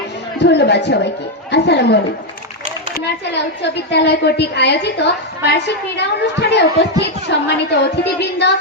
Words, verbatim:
ধন্যবাদ সবাইকে। আসসালামু আলাইকুম। সোনারচলা উচ্চ বিদ্যালয় কর্তৃক আয়োজিত বার্ষিক ক্রীড়া অনুষ্ঠানে উপস্থিত সম্মানিত অতিথিবৃন্দ,